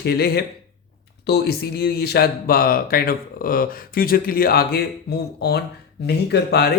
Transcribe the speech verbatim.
खेले हैं, तो इसीलिए ये शायद काइंड ऑफ फ्यूचर के लिए आगे मूव ऑन नहीं कर पा रहे।